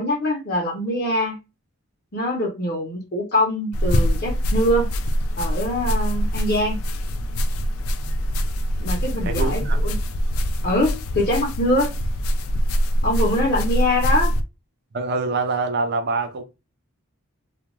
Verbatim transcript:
nhắc đó là lọng bia nó được nhuộm thủ công từ chất nưa ở An Giang, mà cái bình giải ừ từ trái mặt nưa. Ông vừa mới nói lọng bia đó. Ừ, là là là là bà cũng